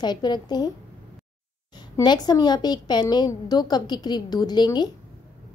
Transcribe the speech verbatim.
Side पे रखते हैं। नेक्स्ट हम यहाँ पे एक पैन में दो कप के करीब दूध लेंगे